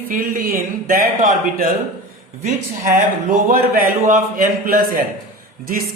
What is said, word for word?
filled in that orbital which have lower value of n plus l. जिस